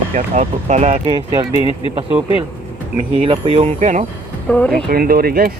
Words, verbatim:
Shout out po pala kay Sir Dennis Di Pasupil. Mihila po yung kaya no? Dory. Yung dory guys.